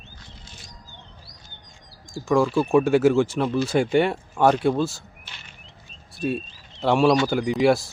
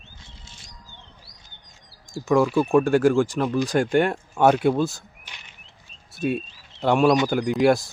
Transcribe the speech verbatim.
ఇప్పటివరకు కోర్టు దగ్గరికి వచ్చిన బుల్స్ అయితే ఆర్కే బుల్స్, శ్రీ రాములమ్మ తల్లి దివ్యాస్